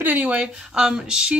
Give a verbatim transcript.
But anyway, um, she